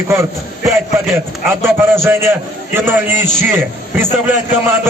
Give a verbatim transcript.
Рекорд. пять побед, одно поражение и ноль ничьи. Представляет команду